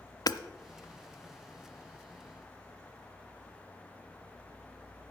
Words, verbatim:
(no speech)